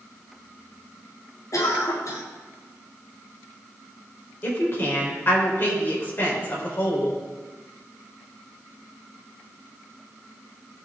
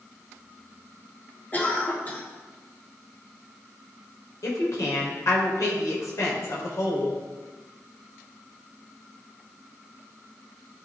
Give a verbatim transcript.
If you can, I will pay the expense of the whole.